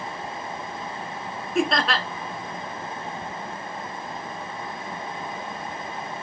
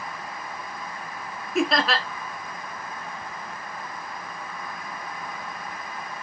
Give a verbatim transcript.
(no speech)